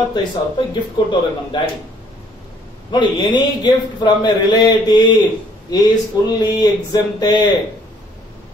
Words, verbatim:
ಇಪ್ಪತ್ತೈದು ಸಾವಿರ ರೂಪಾಯಿ ಗಿಫ್ಟ್ ಕೊಟ್ಟವ್ರೆ ನಮ್ ಡ್ಯಾಡಿ. ನೋಡಿ, any gift from A relative is fully exempted.